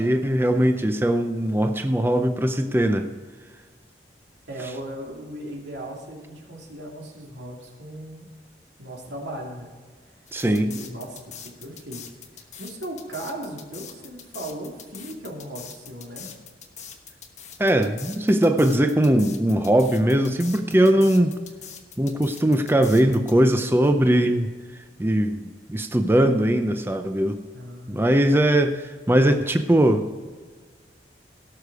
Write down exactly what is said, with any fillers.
E realmente esse é um ótimo hobby para se ter, né? É, o, o ideal seria a gente conciliar nossos hobbies com o nosso trabalho, né? Sim. Nossa, isso é perfeito. No seu caso, pelo que você falou, fica um hobby seu, né? É, não sei se dá pra dizer como um, um hobby mesmo, assim, porque eu não, não costumo ficar vendo coisas sobre e, e estudando ainda, sabe? Eu, mas é, mas é tipo,